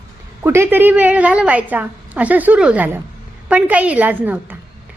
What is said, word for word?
कुठेतरी वेळ घालवायचा असं सुरू झालं, पण काही इलाज नव्हता.